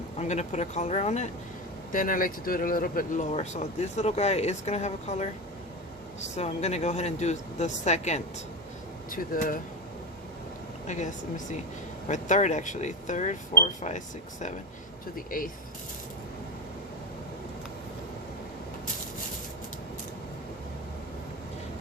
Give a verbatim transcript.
I'm going to put a collar on it. Then I like to do it a little bit lower. So this little guy is going to have a collar. So I'm going to go ahead and do the second to the, I guess, let me see, or third actually. Third, four, five, six, seven, to the eighth.